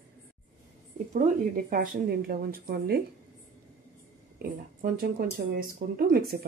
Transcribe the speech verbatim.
ఇప్పుడు ఈ డికాషన్ దీంట్లో ఉంచుకోండి. ఇలా కొంచెం కొంచెం వేసుకుంటూ మిక్సీ